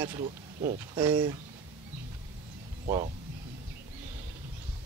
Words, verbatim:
afro. Mm. Uh, wow.